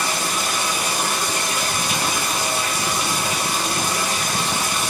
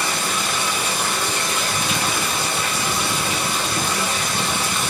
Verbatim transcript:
(no speech)